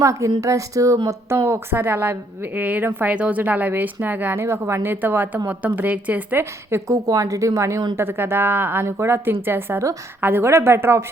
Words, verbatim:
మాకు ఇంట్రెస్ట్ మొత్తం ఒకసారి అలా వేయడం ఫైవ్ థౌజండ్ అలా వేసినా కానీ ఒక వన్ ఇయర్ తర్వాత మొత్తం బ్రేక్ చేస్తే ఎక్కువ క్వాంటిటీ మనీ ఉంటుంది కదా అని కూడా థింక్ చేస్తారు. అది కూడా బెటర్ ఆప్షన్.